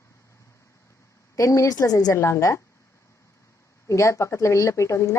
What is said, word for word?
Ten மினிட்ஸில் செஞ்சிடலாங்க. எங்கேயாவது பக்கத்தில் வெளியில் போயிட்டு வந்தீங்கன்னா